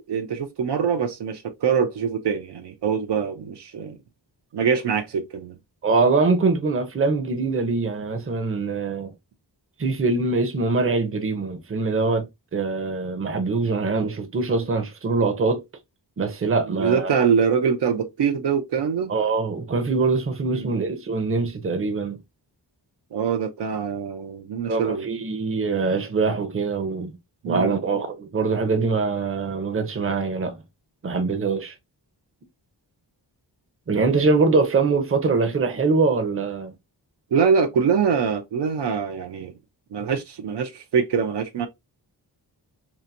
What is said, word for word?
انت شفته مره بس مش هتكرر تشوفه تاني يعني، خلاص بقى مش ما جاش معاك سكه. والله ممكن تكون أفلام جديدة لي، يعني مثلا آه، في فيلم اسمه مرعي البريمو. الفيلم دوت آه، ما حبيتهوش، يعني أنا ما شفتوش أصلا، أنا شفت له لقطات بس. لا مش ده ما بتاع الراجل بتاع البطيخ ده والكلام ده؟ اه وكان في برضه اسمه فيلم اسمه الإنس والنمس تقريبا. اه ده بتاع منة ده كان شلبي. فيه آه، أشباح وكده و... وعالم مم. آخر برضه. الحاجات دي ما ما جاتش معايا، لا ما حبيتهاش. يعني أنت شايف برضه أفلامه الفترة الأخيرة حلوة ولا؟ لا لا، كلها كلها يعني ملهاش ملهاش فكرة، ملهاش ما